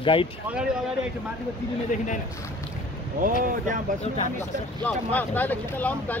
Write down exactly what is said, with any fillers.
guide अगाडि अगाडि आइछ माथिको चिनिने देखिँदैन हो त्यहाँ बस्नु हामी ल ल खिच्न लाउनु